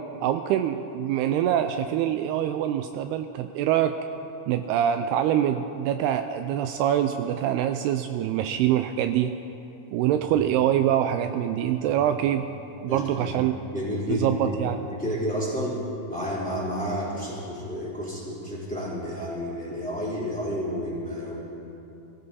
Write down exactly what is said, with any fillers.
أو ممكن بما إننا شايفين ال إيه آي هو المستقبل، طب إيه رأيك نبقى نتعلم من الdata data science والdata analysis والmachine والحاجات دي، وندخل إيه آي بقى وحاجات من دي، أنت إيه رأيك إيه برضك عشان جميل جدا نضبط يعني؟ كده كده اصلا معاه معاه معاه كورس كورس كورس كتير عن عن الاي اي الاي اي